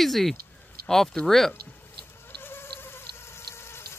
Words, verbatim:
Easy off the rip.